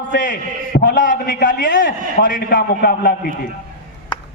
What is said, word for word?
से फौलाद निकालिए और इनका मुकाबला कीजिए।